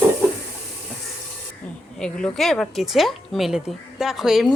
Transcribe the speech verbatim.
এগুলোকে এবার কেচে মেলে দিই। দেখো এমনি